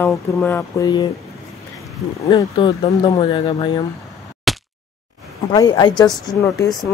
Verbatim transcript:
हूँ फिर मैं आपको ये तो दम दम हो जाएगा भाई हम। भाई आई जस्ट नोटिस